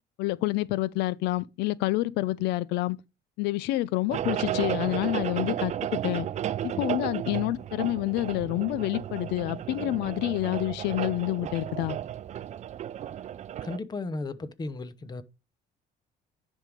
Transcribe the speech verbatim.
உள்ள குழந்தை பருவத்திலா இருக்கலாம், இல்ல கல்லூரி பருவத்திலயா இருக்கலாம். இந்த விஷயம் எனக்கு ரொம்ப பிடிச்சிச்சு. அதனால நான் இத வந்து கத்துக்கிட்டேன். இப்போ வந்து அந் என்னோட திறமை வந்து அதுல ரொம்ப வெளிப்படுது. அப்படிங்கிற மாதிரி ஏதாவது விஷயங்கள் வந்து உங்கட்ட இருக்குதா? கண்டிப்பா நான் இத பத்தி உங்கள்கிட்ட